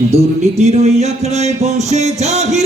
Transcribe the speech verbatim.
দুর্নীতির ওই আখড়ায় বসে জাহির